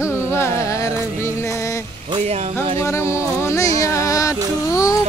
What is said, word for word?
আমার মনে